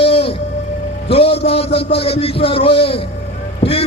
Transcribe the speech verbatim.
जोरदार जनता के बीच में रोए।